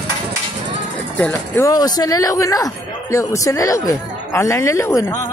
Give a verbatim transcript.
चलो वो उससे ले लोगे ना, ले उससे ले लोगे, ऑनलाइन ले लोगे ना।